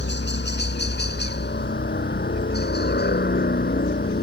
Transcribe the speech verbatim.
(no speech)